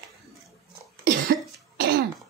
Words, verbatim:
(no speech)